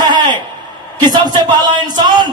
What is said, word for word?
है कि सबसे पहला इंसान